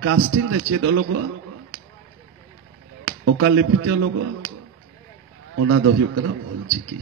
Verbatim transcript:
Casting चेद लोगो ओका लिपिते लोगो ओना दो हुयुग कना ऑलचिकी।